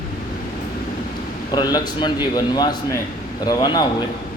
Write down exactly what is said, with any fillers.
और लक्ष्मण जी वनवास में रवाना हुए।